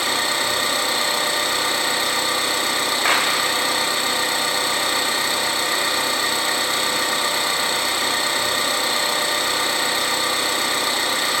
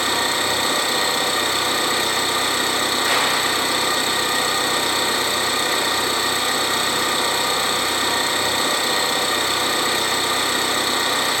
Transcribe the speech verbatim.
(no speech)